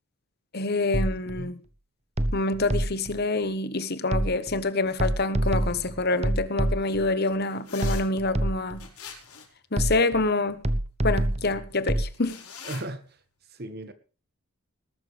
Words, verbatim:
em, momentos difíciles y, y sí, como que siento que me faltan como consejos, realmente como que me ayudaría una, una mano amiga como a, no sé, como, bueno, ya, ya te dije. Sí, mira.